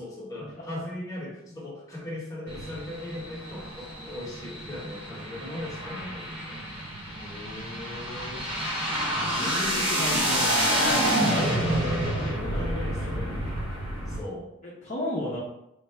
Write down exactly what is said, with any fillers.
そうそう、だからハズリにある、ちょっともう確立されてる、されてるエレメントを美味しいっていう感じのものを使う。そう。え、卵は